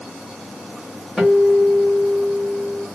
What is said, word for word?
(no speech)